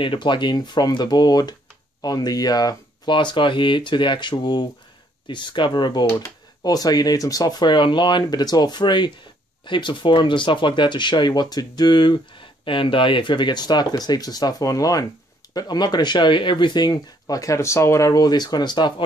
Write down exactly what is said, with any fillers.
need to plug in from the board on the uh, FlySky here to the actual Discoverer board. Also, you need some software online, but it's all free. Heaps of forums and stuff like that to show you what to do. And uh, yeah, if you ever get stuck, there's heaps of stuff online. But I'm not going to show you everything, like how to solder all this kind of stuff.